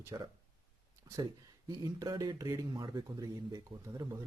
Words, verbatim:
ವಿಚಾರ. ಸರಿ, ಈ ಇಂಟ್ರಾಡೇ ಟ್ರೇಡಿಂಗ್ ಮಾಡಬೇಕು ಅಂದ್ರೆ ಏನ್ ಬೇಕು ಅಂತಂದ್ರೆ ಮೊದಲು